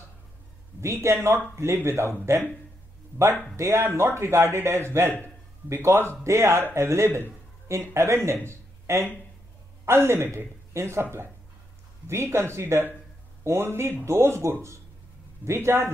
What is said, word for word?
we cannot live without them, but they are not regarded as wealth because they are available in abundance and unlimited in supply. We consider only those goods which are